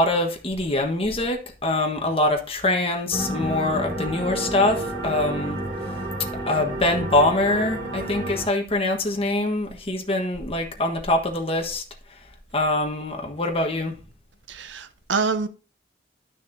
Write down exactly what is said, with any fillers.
A lot of E D M music, um, a lot of trance, more of the newer stuff. Um, uh, Ben Bomber, I think is how you pronounce his name. He's been like on the top of the list. Um, what about you? Um,